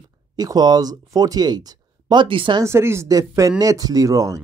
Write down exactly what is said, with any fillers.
equals forty-eight. But this answer is definitely wrong.